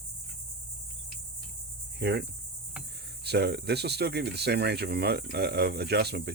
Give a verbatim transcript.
Hear it? So this will still give you the same range of, emo uh, of adjustment, but